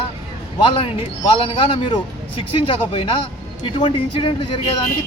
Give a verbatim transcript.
వాళ్ళని వాళ్ళని గాన మీరు శిక్షించకపోయినా ఇటువంటి ఇన్సిడెంట్లు జరిగేదానికి